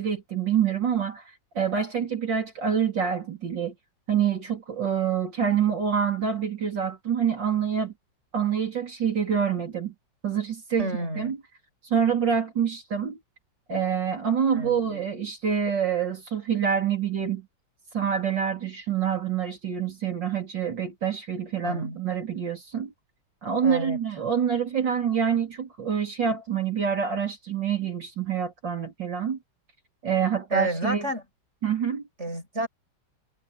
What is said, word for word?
ettim bilmiyorum ama e, başlangıçta birazcık ağır geldi dili. Hani çok e, kendimi o anda bir göz attım. Hani anlaya, anlayacak şeyi de görmedim. Hazır Hmm, hissetmedim. Sonra bırakmıştım. E, ama evet. bu e, işte Sufiler ne bileyim sahabelerdi şunlar bunlar işte Yunus Emre Hacı Bektaş Veli falan Hmm, bunları biliyorsun. Onların evet. onları falan yani çok e, şey yaptım hani bir ara araştırmaya girmiştim hayatlarını falan. E, hatta Evet, şey zaten hı hı, e, zaten